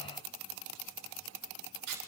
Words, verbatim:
(no speech)